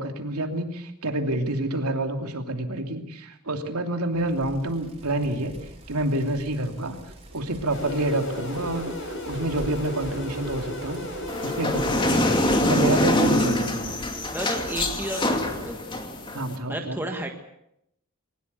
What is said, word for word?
करके मुझे अपनी कैपेबिलिटीज़ भी तो घर वालों को शो करनी पड़ेगी। और उसके बाद मतलब मेरा लॉन्ग टर्म प्लान यही है कि मैं बिज़नेस ही करूँगा, उसे प्रॉपरली अडॉप्ट करूँगा और उसमें जो भी अपने कॉन्ट्रीब्यूशन हो सकता हूँ उसमें एक चीज़ और हाँ मतलब थोड़ा हट